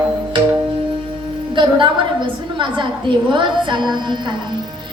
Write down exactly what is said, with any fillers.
गरुडावर बसून माझा देव चाला की काही